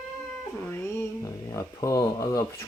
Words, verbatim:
어이. 아파. 아유, 아파